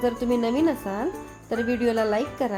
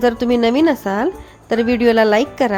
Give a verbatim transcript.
जर तुम्ही नवीन असाल तर व्हिडिओला लाईक करा